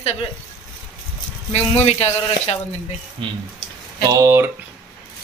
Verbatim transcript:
सब मैं मुँह मीठा करो रक्षाबंधन पे। और